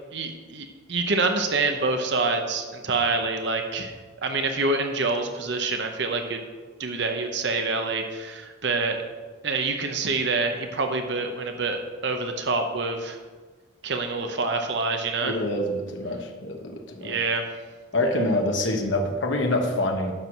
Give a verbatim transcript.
you, you can understand both sides entirely. Like, I mean, if you were in Joel's position, I feel like you'd do that. You'd save Ellie, but uh, you can see that he probably bit, went a bit over the top with killing all the Fireflies. You know. Yeah, that was a bit too much. That was a bit too much. Yeah. I reckon uh, the season they'll probably end up finding